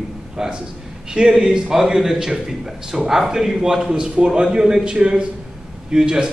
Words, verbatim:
classes. Here is audio lecture feedback. So after you watch those four audio lectures, you just